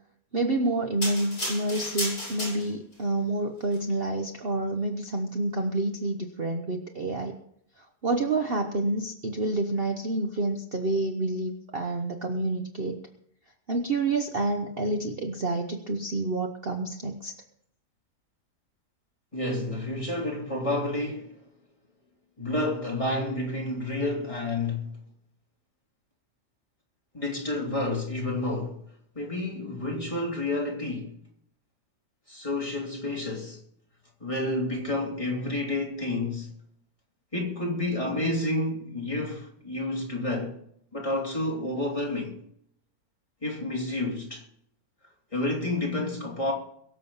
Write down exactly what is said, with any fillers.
maybe more immer- immersive, maybe uh, more personalized, or maybe something completely different with A I. Whatever happens, it will definitely influence the way we live and communicate. I'm curious and a little excited to see what comes next. Yes, the future will probably blur the line between real and digital worlds even more. Maybe virtual reality, social spaces will become everyday things. It could be amazing if used well, but also overwhelming if misused. Everything depends upon